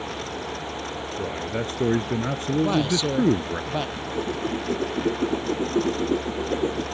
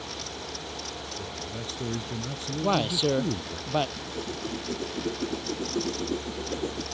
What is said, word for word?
Why, that story's been absolutely Why, disproved, sir? Right? But